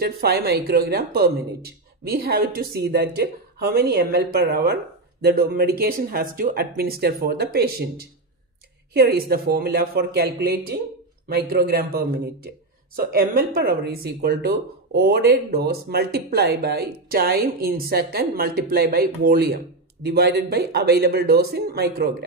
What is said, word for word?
five microgram per minute. We have to see that how many milliliters per hour the medication has to administer for the patient. Here is the formula for calculating microgram per minute. So ml per hour is equal to ordered dose multiplied by time in second multiplied by volume divided by available dose in microgram.